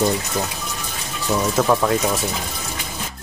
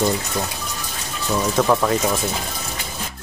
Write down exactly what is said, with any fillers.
gold ko. So ito papakita ko sa inyo.